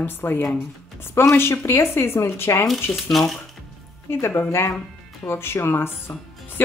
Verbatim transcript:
слоями. С помощью пресса измельчаем чеснок и добавляем в общую массу.